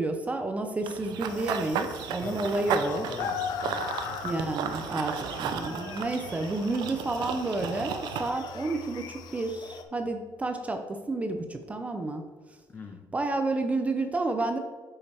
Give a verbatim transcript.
diyorsa ona sessiz gül diyemeyiz. Onun olayı o. Yani artık yani. Neyse bu güldü falan böyle. Saat on iki buçuk bir. Hadi taş çatlasın bir buçuk, tamam mı? Hmm. Bayağı böyle güldü güldü ama ben de